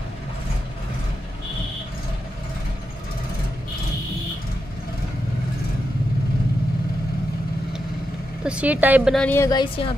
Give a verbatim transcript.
तो सी टाइप बनानी है गाइस यहाँ